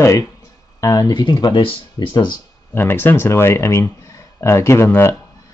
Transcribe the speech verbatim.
so. And if you think about this, this does uh, make sense in a way. I mean, uh, given that